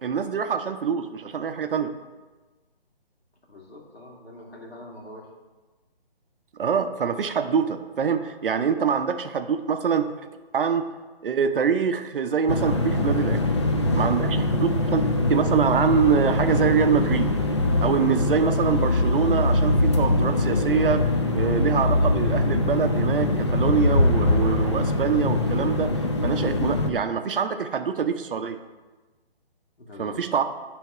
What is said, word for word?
الناس دي رايحه عشان فلوس مش عشان اي حاجه تانية. بالظبط اه ده اللي بيخلي فعلا الموضوع وحش. اه فمفيش حدوته، فاهم يعني؟ انت ما عندكش حدوته مثلا عن آه، تاريخ زي مثلا تاريخ النادي الاهلي، ما عندكش حدوته تحكي مثلا عن حاجه زي ريال مدريد، او ان ازاي مثلا برشلونه عشان في توترات سياسيه آه، لها علاقه باهل البلد هناك كاتالونيا و- و- واسبانيا والكلام ده، فنشأت منا- يعني ما فيش عندك الحدوته دي في السعوديه، فما فيش تعارض.